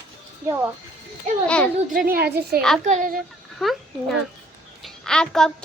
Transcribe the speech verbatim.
જો એ બધા રુદ્રની આજે છે આ કલર હા ના આ કપ